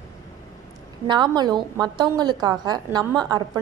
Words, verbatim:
நாமளும் மற்றவங்களுக்காக நம்ம அர்ப்பணி